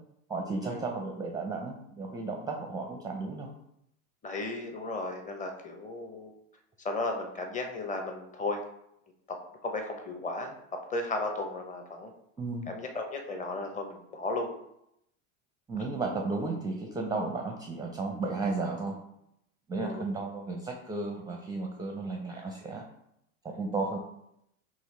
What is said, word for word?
Họ chỉ chăng cho học được để tản đẳng, nhiều khi động tác của họ cũng chả đúng đâu. Đấy, đúng rồi, nên là, kiểu, sau đó là mình cảm giác như là mình thôi, tập có vẻ không hiệu quả, tập tới hai ba tuần rồi mà vẫn Ừm. cảm giác đau nhức này nọ nên là thôi mình bỏ luôn. Nếu như bạn tập đúng ấy, thì cái cơn đau của bạn nó chỉ ở trong bảy hai giờ thôi. Đấy là cơn Ừm. đau do việc rách cơ và khi mà cơ nó lành lại nó sẽ trở nên to hơn.